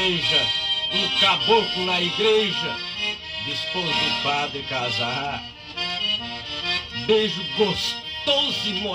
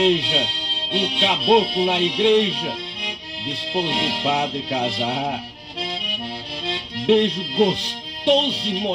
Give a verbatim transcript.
O caboclo na igreja, depois do padre casar, beijo gostoso e